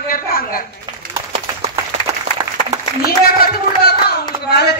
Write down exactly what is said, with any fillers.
கேட்பாங்க. நீங்க கத்து கொடுத்தாதான் அவங்களுக்கு வேலை